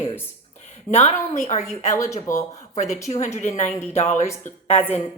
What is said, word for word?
news. Not only are you eligible for the two hundred ninety dollars, as in